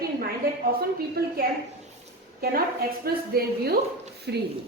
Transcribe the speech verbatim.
in mind that often people can cannot express their view freely.